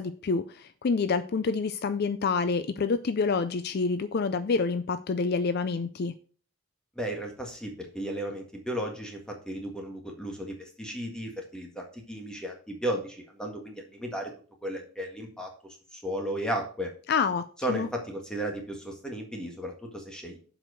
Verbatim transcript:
di più. Quindi dal punto di vista ambientale, i prodotti biologici riducono davvero l'impatto degli allevamenti? Beh, in realtà sì, perché gli allevamenti biologici infatti riducono l'u- l'uso di pesticidi, fertilizzanti chimici e antibiotici, andando quindi a limitare tutto quello che è l'impatto su suolo e acque. Ah, Sono ottimo. infatti considerati più sostenibili, soprattutto se scegli